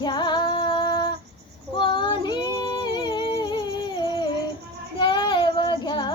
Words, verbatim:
घ्या कोणी देव घ्या